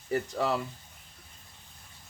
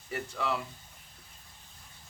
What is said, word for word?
It's um